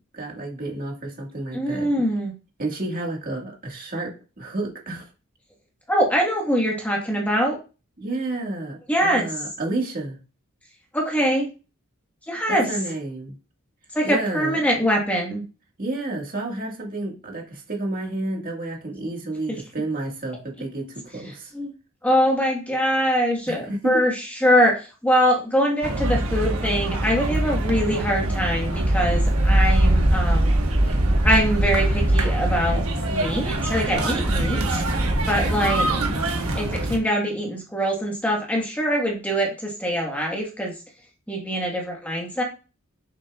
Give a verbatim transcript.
got, like, bitten off or something like that, Mm. and she had, like, a a sharp hook. Oh, I know who you're talking about. Yeah, uh, Yes. Alicia. Okay. That's her Yes. name. It's like a Yeah. permanent weapon. Yeah, so I'll have something that can stick on my hand, that way I can easily defend myself if they get too close. Oh my gosh, for sure. Well, going back to the food thing, I would have a really hard time because I'm um I'm very picky about meat. So like I eat meat, but like if it came down to eating squirrels and stuff, I'm sure I would do it to stay alive because you'd be in a different mindset.